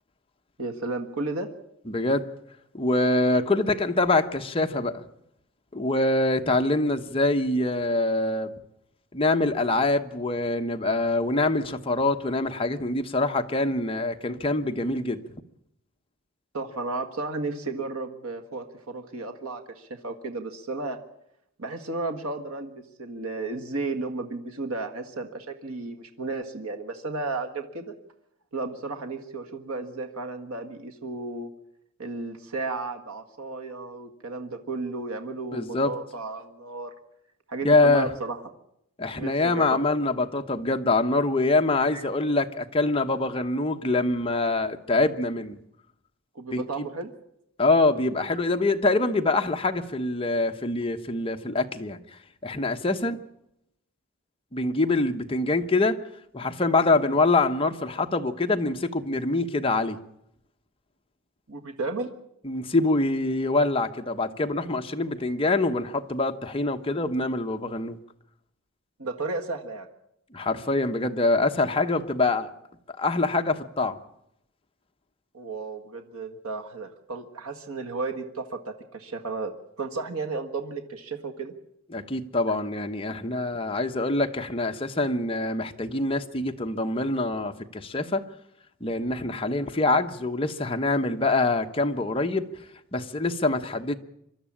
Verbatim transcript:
يا سلام كل ده. بجد. وكل ده كان تبع الكشافة بقى. وتعلمنا ازاي آه، نعمل ألعاب ونبقى ونعمل شفرات ونعمل حاجات من دي. بصراحة كان آه، كان كامب جميل جدا. تحفة. أنا بصراحة نفسي أجرب في وقت فراغي أطلع كشاف أو كده، بس أنا بحس إن أنا مش هقدر ألبس ال- الزي اللي هما بيلبسوه ده، أحس أبقى شكلي مش مناسب يعني. بس أنا غير كده لا، بصراحة نفسي وأشوف بقى إزاي فعلا بقى بيقيسوا الساعة بعصاية والكلام ده كله، يعملوا بطاطا بالظبط. على النار، الحاجات دي كلها ياه، بصراحة احنا نفسي ياما أجربها. عملنا بطاطا بجد على النار، وياما عايز اقول لك اكلنا بابا غنوج لما تعبنا منه. وبيبقى طعمه بنجيب. حلو. اه بيبقى حلو. ده بي... تقريبا بيبقى احلى حاجه في ال... في ال... في ال... في الاكل يعني. احنا اساسا بنجيب البتنجان كده، وحرفيا بعد ما بنولع النار في الحطب وكده بنمسكه بنرميه كده عليه. وبيتعمل. نسيبه يولع كده، وبعد كده بنروح مقشرين البتنجان وبنحط بقى الطحينه وكده وبنعمل بابا غنوج. ده طريقة سهلة يعني. حرفيا بجد اسهل حاجه، وبتبقى احلى حاجه في الطعم. واو بجد انت اختل- حاسس ان الهوايه دي التحفه بتاعت الكشاف. انا تنصحني يعني انضم للكشافه وكده؟ اكيد طبعا، يعني احنا عايز اقول لك احنا اساسا محتاجين ناس تيجي تنضم لنا في الكشافة. لان احنا حاليا في عجز، ولسه هنعمل بقى كامب قريب، بس لسه ما تحددش